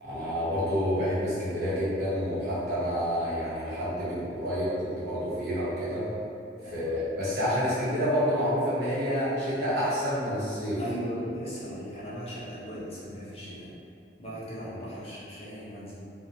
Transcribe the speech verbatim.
آه برضو بحب اسكندرية جدا، وحتى انا يعني لحد من قريب كنت برضو فيها وكده. ف... بس عشان اسكندرية برضو معروفة ان هي شتاء احسن من الصيف. ايوه كنت لسه هقول لك انا بعشق اجواء اسكندريه في الشتاء. بقعد كده على البحر اشرب شاي وانزل.